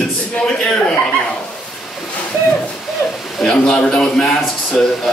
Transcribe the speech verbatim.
Smoke air now. Yeah, I'm glad we're done with masks. Uh,